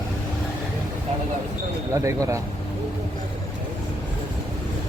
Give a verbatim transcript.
Lah dekora.